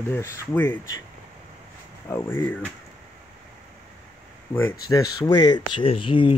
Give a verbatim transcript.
This switch over here, which this switch is used